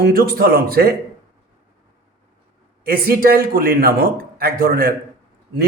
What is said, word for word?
সংযোগস্থল অংশে acetyl choline নামক এক ধরনের